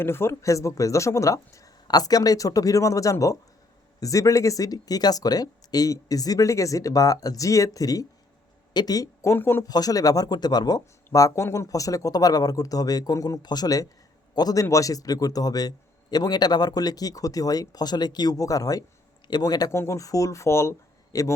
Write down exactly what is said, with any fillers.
Twenty four Facebook page. দর্শক বন্ধুরা, আজকে আমরা এই ছোট্ট ভিডিওর মাধ্যমে জানবো জিব্রেলিক অ্যাসিড কী কাজ করে। এই জিব্রেলিক অ্যাসিড বা জি এ থ্রি এটি কোন কোন ফসলে ব্যবহার করতে পারবো বা কোন কোন ফসলে কতবার ব্যবহার করতে হবে, কোন কোন ফসলে কতদিন বয়সে স্প্রে করতে হবে এবং এটা ব্যবহার করলে কি ক্ষতি হয়, ফসলে কি উপকার হয় এবং এটা কোন কোন ফুল ফল এবং